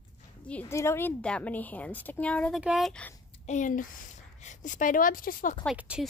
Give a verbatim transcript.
you, they don't need that many hands sticking out of the grate. And the spider webs just look like two